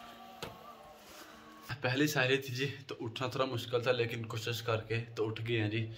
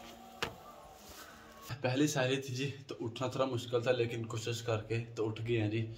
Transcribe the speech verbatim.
पहली शायरी थी जी, तो उठना थोड़ा मुश्किल था लेकिन कोशिश करके तो उठ गए हैं जी।